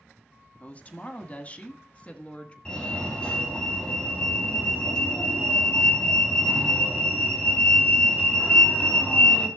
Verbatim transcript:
Goes tomorrow, does she? Said Lord